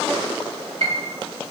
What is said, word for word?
(no speech)